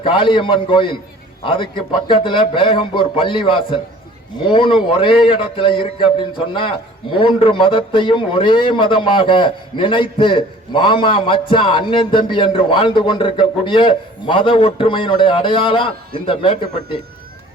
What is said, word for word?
காளியம்மன் கோயில், அதுக்கு பக்கத்துல பேகம்பூர் பள்ளிவாசல், மூணு ஒரே இடத்துல இருக்கு அப்படின்னு சொன்னா மூன்று மதத்தையும் ஒரே மதமாக நினைத்து மாமா மச்சான் அண்ணன் தம்பி என்று வாழ்ந்து கொண்டிருக்கக்கூடிய மத ஒற்றுமையினுடைய அடையாளம் இந்த மேட்டுப்பட்டி.